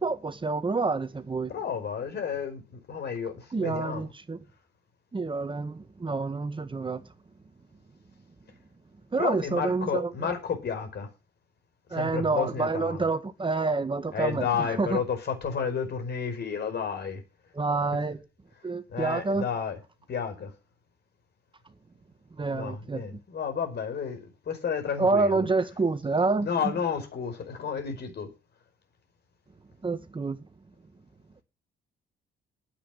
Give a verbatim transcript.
Oh, possiamo provare se vuoi. Prova, cioè, o meglio, vediamo. Io no, non ci ho giocato. Però Marco, pensando... Marco Piaca. Eh no, ma non te lo... Eh, ma tocca eh, a me. Dai, però ti ho fatto fare due turni di fila, dai. Vai. Piaca? Eh, dai, Piaca. No, no, vabbè, puoi stare tranquillo. Ora non c'è scuse, eh? No, no, scusa, come dici tu. No, scusa.